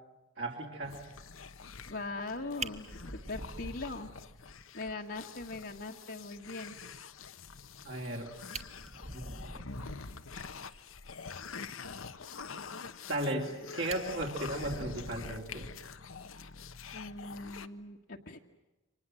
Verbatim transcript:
África. Wow, super pilo. Me ganaste, me ganaste, muy bien. A ver. Dale, ¿qué gato respira más principalmente?